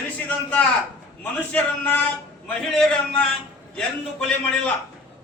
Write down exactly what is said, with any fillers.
ಮನುಷ್ಯರನ್ನ ಮಹಿಳೆಯರನ್ನ ಎಲ್ಲೂ ಕೊಲೆ ಮಾಡಿಲ್ಲ.